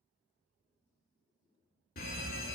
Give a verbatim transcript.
(no speech)